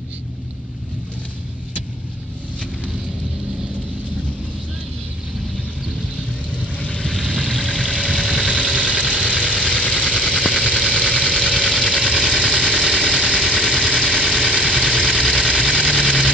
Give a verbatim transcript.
(no speech)